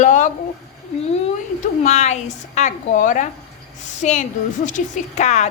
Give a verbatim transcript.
logo muito mais agora sendo justificado